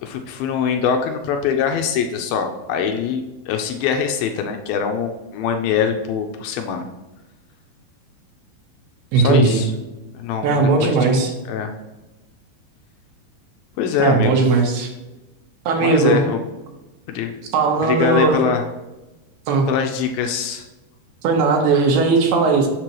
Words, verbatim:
eu fui, fui no endócrino para pegar a receita só. Aí ele, eu segui a receita, né? Que era um, um ml por, por semana. Só Entendi. isso. Não, Ah, não bom tinha demais. tipo. É. Pois é, Ah, bom amigo. demais. Mas é, Amigo, eu- obri- obrigado aí falando. pela, Ah, pelas dicas. Foi nada, eu já ia te falar isso.